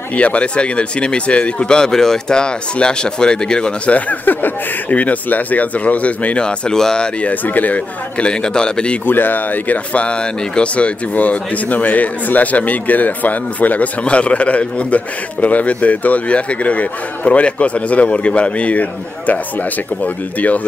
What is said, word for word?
y aparece alguien del cine y me dice, disculpame, pero está Slash afuera y te quiere conocer. Y vino Slash de Guns N' Roses, me vino a saludar y a decir que le, que le había encantado la película y que era fan y cosas, y tipo diciéndome Slash a mí que él era fan, fue la cosa más rara del mundo. Pero realmente de todo el viaje creo que por varias cosas, no solo porque para mí ta, Slash es como el dios de